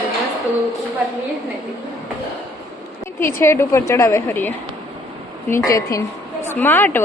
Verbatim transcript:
વસ્તુ ઉપાડલી નથી છે ઉપર ચડાવે હરિયા નીચેથી સ્માર્ટ